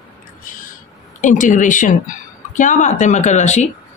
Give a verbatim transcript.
integration, क्या बात है मकर राशि,